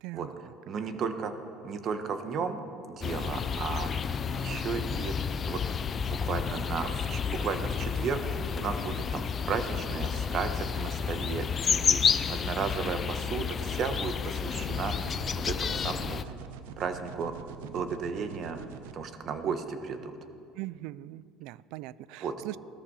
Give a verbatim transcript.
Вот. Так. Но не только не только в нём дело, а ещё и вот буквально на в буквально в четверг у нас будет там праздничная скатерть на столе, и одноразовая посуда вся будет посвящена вот этому самому празднику Благодарения, потому что к нам гости придут. Мгм. Да, понятно. Вот. Слуш